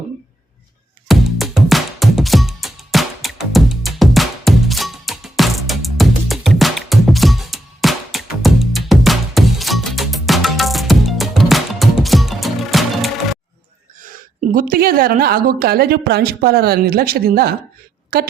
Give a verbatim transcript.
ಗುತ್ತಿಗೆದಾರನ ಹಾಗೂ ಕಾಲೇಜು ಪ್ರಾಂಶುಪಾಲರ ನಿರ್ಲಕ್ಷ್ಯದಿಂದ ಕಟ್ಟಡ